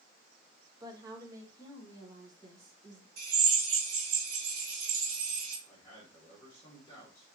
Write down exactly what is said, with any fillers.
But how to make him realize this is... I had, however, some doubts